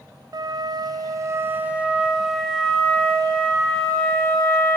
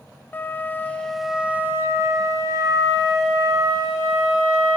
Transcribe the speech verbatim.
(no speech)